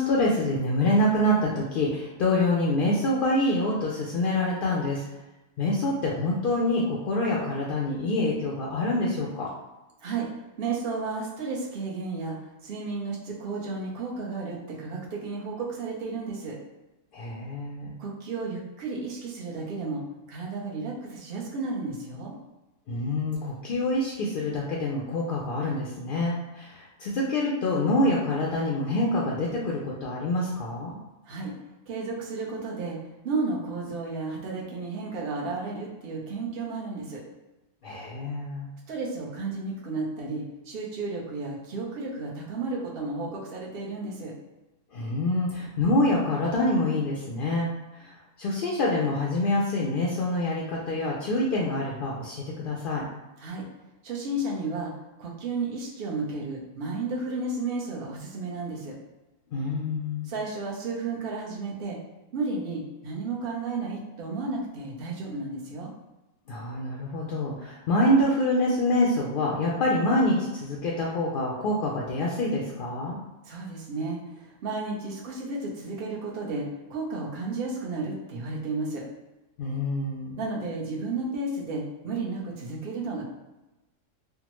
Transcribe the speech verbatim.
ストレスで眠れなくなった時、同僚に瞑想がいいよと勧められたんです。瞑想って本当に心や体にいい影響があるんでしょうか？はい。瞑想はストレス軽減や睡眠の質向上に効果があるって科学的に報告されているんです。へえ。呼吸をゆっくり意識するだけでも体がリラックスしやすくなるんですよ。うーん、呼吸を意識するだけでも効果があるんですね。続けると脳や体にも変化が出てくることはありますか？はい。継続することで脳の構造や働きに変化が現れるっていう研究もあるんです。へえ。ストレスを感じにくくなったり、集中力や記憶力が高まることも報告されているんです。うーん、脳や体にもいいですね。初心者でも始めやすい瞑想のやり方や注意点があれば教えてください。はい。初心者には呼吸に意識を向けるマインドフルネス瞑想がおすすめなんです。うーん。最初は数分から始めて、無理に何も考えないと思わなくて大丈夫なんですよ。ああ、なるほど。マインドフルネス瞑想はやっぱり毎日続けた方が効果が出やすいですか？そうですね。毎日少しずつ続けることで効果を感じやすくなるって言われています。うーん。なので自分のペースで無理なく続けるのが